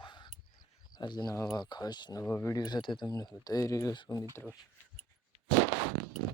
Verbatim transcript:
આજના આવા ખાસ નવા વિડીયો સાથે તમને બતાવી રહ્યો છું મિત્રો.